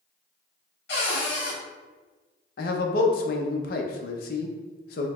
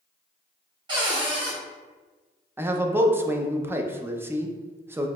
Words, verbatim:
I have a boat swing in pipes, Lizzie, so